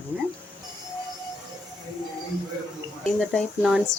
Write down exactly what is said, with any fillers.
இந்த டைப் நான்